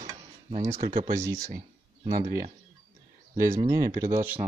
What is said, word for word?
на несколько позиций, на две. Для изменения передач на